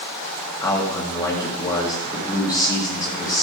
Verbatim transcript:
how annoying it was, the Blues seasons of the